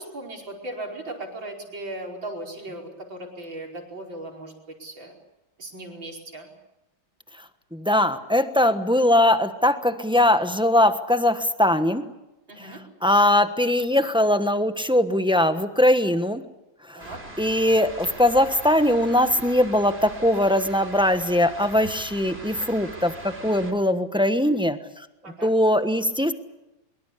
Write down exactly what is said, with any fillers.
Вспомнить вот первое блюдо, которое тебе удалось или вот которое ты готовила, может быть, э, с ним вместе? Да, это было так как я жила в Казахстане, Мгм. а переехала на учебу я в Украину. Так. И в Казахстане у нас не было такого разнообразия овощей и фруктов, какое было в Украине, Ага. то есте